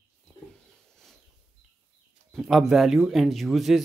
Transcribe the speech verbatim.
अब value and uses